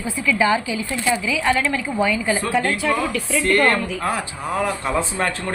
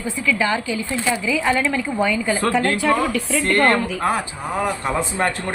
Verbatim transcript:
వచ్చేసరికి dark Elephanta grey, అలానే మనకి wine colour colour chart different గా ఉంది. చాలా కలర్స్ మ్యాచింగ్